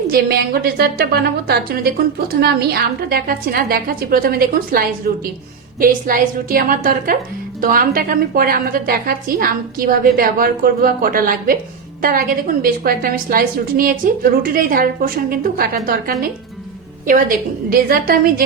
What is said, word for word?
যে ম্যাঙ্গো ডেজার্টটা বানাবো তার জন্য দেখুন প্রথমে আমি আমটা দেখাচ্ছি না, দেখাচ্ছি প্রথমে দেখুন স্লাইস রুটি। এই স্লাইস রুটি আমার দরকার। তো আমটাকে আমি পরে আমাদের দেখাচ্ছি আম কিভাবে ব্যবহার করবো বা কটা লাগবে। তার আগে দেখুন বেশ কয়েকটা আমি স্লাইস রুটি নিয়েছি। রুটির এই ধারের পোর্শন কিন্তু কাটার দরকার নেই। এবার দেখুন ডেজার্টটা আমি